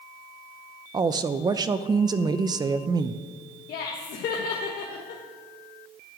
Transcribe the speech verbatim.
Also, what shall queens and ladies say of me? Yes!